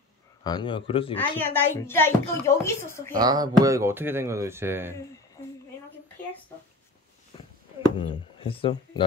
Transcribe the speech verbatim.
아니야, 그래서 이거 아니야, 나, 나 이거 여기 있었어. 그냥. 아, 뭐야, 이거 어떻게 된 거야 도대체. 응, 응, 이렇게 피했어. 응, 했어? 나